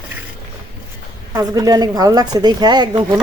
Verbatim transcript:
মাছগুলি অনেক ভালো লাগছে দেখে, একদম হলুদ